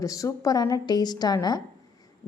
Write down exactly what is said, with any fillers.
ஒரு சூப்பரான டேஸ்டான